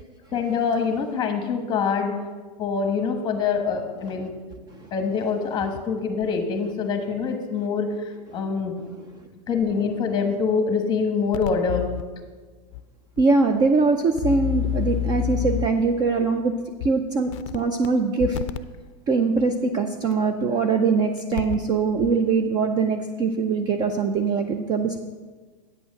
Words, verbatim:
send a you know thank you card for you know for the uh, I mean, and they also ask to give the rating so that you know it's more um, convenient for them to receive more order. Yeah, they will also send, uh, the, as you said, thank you card along with cute some small small gift to impress the customer to order the next time. So we will wait what the next gift we will get or something like it. The bus-